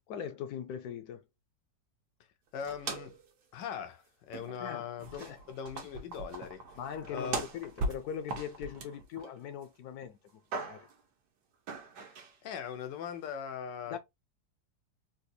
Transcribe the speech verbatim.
Qual è il tuo film preferito? Um, ah, è una domanda da un milione di dollari. Ma anche non Uh, preferito, però quello che ti è piaciuto di più, almeno ultimamente. magari. è una domanda Da-